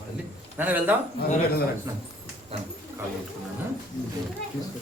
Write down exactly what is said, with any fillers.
నాన్న వెళ్దాం. కాలు పెట్టుకున్నాను.